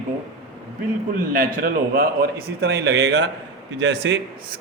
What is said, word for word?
को बिल्कुल नेचुरल होगा और इसी तरह ही लगेगा कि जैसे